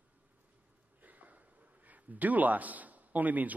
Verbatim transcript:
Doulos only means